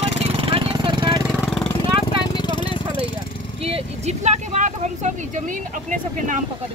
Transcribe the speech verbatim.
अपन स्थानीय सरकार चुनाव टाइम में कहने छलैया कि जीतला के बाद हम सब जमीन अपने सबके नाम पकड़